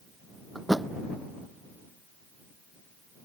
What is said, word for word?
(no speech)